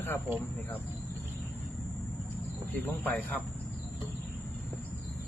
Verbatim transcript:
ครับผมนี่ครับพริกลงไปครับ